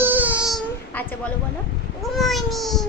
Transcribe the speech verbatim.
আচ্ছা বলো বলো গুড মর্নিং।